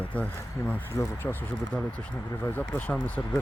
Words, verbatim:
Tak, nie mam chwilowo czasu, żeby dalej coś nagrywać. Zapraszamy serdecznie.